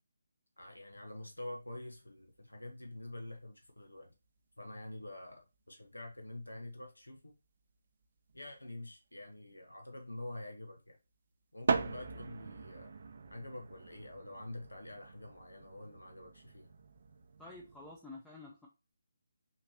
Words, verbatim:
ع- يعني على مستوى كويس في ال- في الحاجات دي بالنسبة للي احنا بنشوفه دلوقتي. فأنا يعني ب- بشجعك إن أنت يعني تروح تشوفه. يعني مش يعني أعتقد إن هو هيعجبك يعني. ممكن بقى تقول لي آه، عجبك ولا إيه، أو لو عندك تعليق على حاجة معينة هو اللي ما عجبكش فيه. طيب خلاص انا فعلا